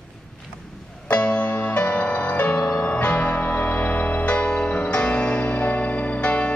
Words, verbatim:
(no speech)